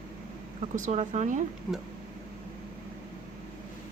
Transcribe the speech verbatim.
اكو صورة ثانية؟ لا.